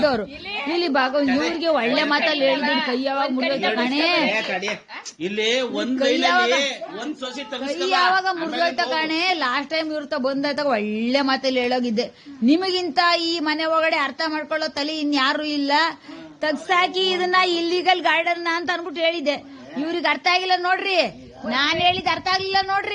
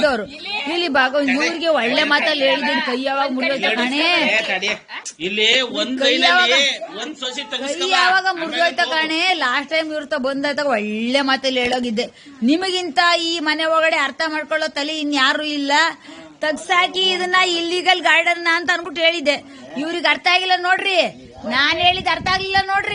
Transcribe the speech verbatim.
ಅವರು ಇಲ್ಲಿ ಭಾಗ ಇವ್ರಿಗೆ ಒಳ್ಳೆ ಮಾತಲ್ಲಿ ಹೇಳಿದೀನಿ ಕೈ ಯಾವಾಗ ಮುರಿದೋಯ್ತು ಕಾಣೆ ಇಲ್ಲಿ ಕೈ ಯಾವಾಗ ಮುರಿದೋಯ್ತ ಕಾಣೆ ಲಾಸ್ಟ್ ಟೈಮ್ ಇವ್ರ ಬಂದಾಗ ಒಳ್ಳೆ ಮಾತಲ್ಲಿ ಹೇಳೋಗಿದ್ದೆ ನಿಮಗಿಂತ ಈ ಮನೆ ಒಳಗಡೆ ಅರ್ಥ ಮಾಡ್ಕೊಳ್ಳೋ ತಲೆ ಇನ್ಯಾರು ಇಲ್ಲ ತಗ್ಸಾಕಿ ಇದನ್ನ ಇಲ್ಲಿಗಲ್ ಗಾರ್ಡನ್ ಅಂತ ಅನ್ಬಿಟ್ಟು ಹೇಳಿದ್ದೆ ಇವ್ರಿಗೆ ಅರ್ಥ ಆಗಿಲ್ಲ ನೋಡ್ರಿ ನಾನ್ ಹೇಳಿದ್ ಅರ್ಥ ಆಗ್ಲಿಲ್ಲ ನೋಡ್ರಿ.